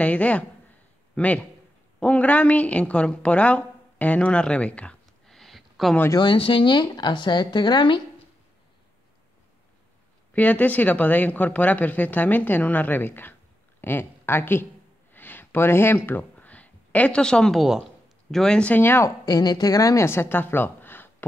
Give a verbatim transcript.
idea. Mira, un Grammy incorporado en una Rebeca. Como yo enseñé a hacer este Grammy, fíjate si lo podéis incorporar perfectamente en una Rebeca. Eh, aquí. Por ejemplo, estos son búhos. Yo he enseñado en este Grammy a hacer esta flor.